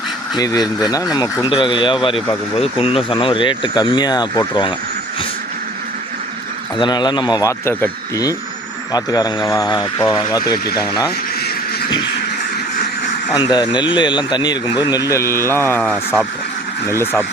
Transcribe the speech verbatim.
மீதி இருந்ததுன்னா நம்ம குண்டு ரக வியாபாரி பார்க்கும்போது குண்டும் சனம் ரேட்டு கம்மியாக போட்டுருவாங்க. அதனால் நம்ம வாத்தை கட்டி வாத்துக்காரங்க வா இப்போ வாத்து கட்டிட்டாங்கன்னா அந்த நெல் எல்லாம் தண்ணி இருக்கும்போது நெல் எல்லாம் சாப்பிடும் நெல் சாப்பிடும்